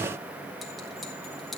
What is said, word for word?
(no speech)